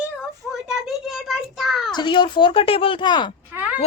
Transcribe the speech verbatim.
Three और four का भी टेबल था। थ्री और फोर का टेबल था? हाँ।